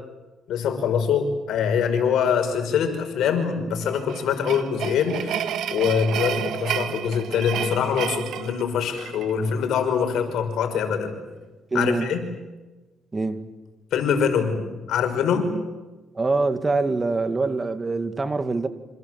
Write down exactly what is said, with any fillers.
لسه مخلصه. آه، يعني هو سلسلة أفلام، بس أنا كنت سمعت أول جزئين ودلوقتي كنت بسمع في الجزء التالت. بصراحة مبسوط منه فشخ، والفيلم ده عمره ما خيب توقعاتي أبدا. فيلم عارف ايه؟ إيه؟ ايه؟ فيلم فينوم. عارف فينوم؟ اه، بتاع ال- اللي هو ال- بتاع مارفل ده.